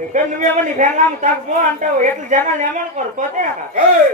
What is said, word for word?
నువ్వేమో నీ పెళ్ళాము తక్కువ అంటావు ఎట్లా జనాలు ఏమనుకోరు పోతే